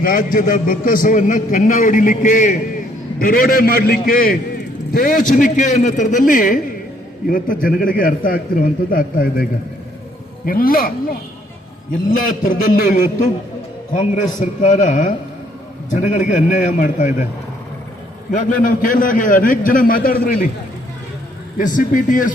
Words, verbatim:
ರಾಜ್ಯದ ಬೊಕ್ಕಸವನ್ನ ಕನ್ನ ಹೊಡಿಲಿಕ್ಕೆ, ದರೋಡೆ ಮಾಡಲಿಕ್ಕೆ, ದೋಚಲಿಕ್ಕೆ ಅನ್ನೋ ತರದಲ್ಲಿ ಇವತ್ತು ಜನಗಳಿಗೆ ಅರ್ಥ ಆಗ್ತಿರುವಂತದ್ದು ಆಗ್ತಾ ಇದೆ. ಈಗ ಎಲ್ಲ ಎಲ್ಲ ತರದಲ್ಲೂ ಇವತ್ತು ಕಾಂಗ್ರೆಸ್ ಸರ್ಕಾರ ಜನಗಳಿಗೆ ಅನ್ಯಾಯ ಮಾಡ್ತಾ ಇದೆ. ಈಗಾಗಲೇ ನಾವು ಕೇಳಿದಾಗ ಅನೇಕ ಜನ ಮಾತಾಡಿದ್ರು ಇಲ್ಲಿ S C P T S